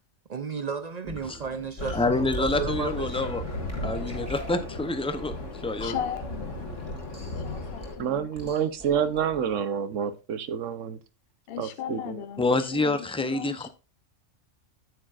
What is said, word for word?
اون میلادو میبینی اون پایین نشسته همین نجالت رو بیار بالا با همین نجالت رو بیار با شاید من مایک زیاد ندارم مایک بشدم من مازیار خیلی خوب